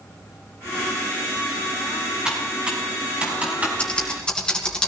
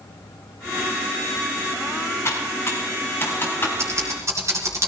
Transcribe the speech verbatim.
(no speech)